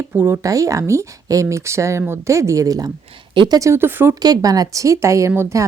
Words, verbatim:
পুরোটাই আমি এই মিক্সচারের মধ্যে দিয়ে দিলাম। এটা যেহেতু ফ্রুট কেক বানাচ্ছি তাই এর মধ্যে